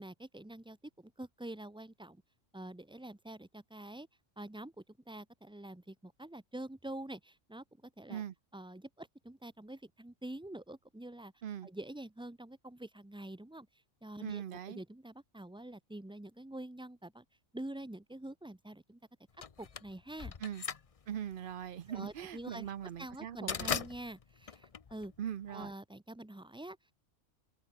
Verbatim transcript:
mà cái kỹ năng giao tiếp cũng cực kỳ là quan trọng, ờ, để làm sao để cho cái, ờ, nhóm của chúng ta có thể làm việc một cách là trơn tru này, nó cũng có thể là, À. ờ, giúp ích cho chúng ta trong cái việc thăng tiến nữa, cũng như là, ờ, Ừm. dễ dàng hơn trong cái công việc hàng ngày, đúng hông? Cho nên Ừm, là bây đấy. giờ chúng ta bắt đầu á là tìm ra những cái nguyên nhân và bắt đưa ra những cái hướng làm sao để chúng ta có thể khắc phục này ha. Ừm, ừm, rồi, Rồi, bạn ơi, mình mong hổng là có mình sao sẽ hết, khắc mình phục đây nè. nha. Ừ, Ừm, rồi. ờ, bạn cho mình hỏi á